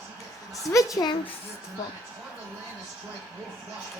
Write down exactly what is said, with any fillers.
Zwycięstwo.